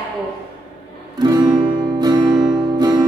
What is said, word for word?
Aku